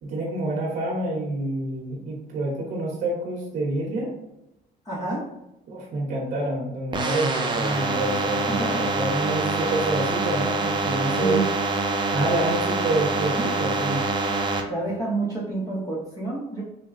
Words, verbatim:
y tiene como buena fama y, y probé con unos tacos de birria. Ajá. Uf, me encantaron, donde sale como, como dan unos súper suavecitos, ¿no? Se me hizo, Sí, ah, la dejan súper tiernito, así. la dejan mucho tiempo en cocción. Yo